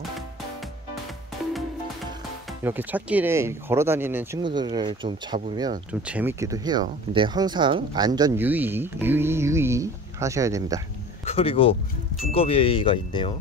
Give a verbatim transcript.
이렇게 찻길에 이렇게 걸어 다니는 친구들을 좀 잡으면 좀 재밌기도 해요. 근데 항상 안전 유의 유의 유의 하셔야 됩니다. 그리고 두꺼비가 있네요.